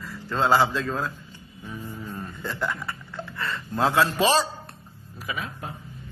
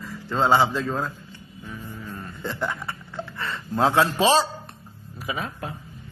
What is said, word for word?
Coba lahapnya gimana? Hmm. Makan pork. Kenapa?